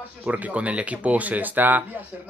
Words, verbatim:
porque con el equipo se está